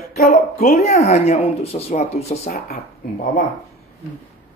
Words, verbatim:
Kalau goalnya hanya untuk sesuatu sesaat, umpama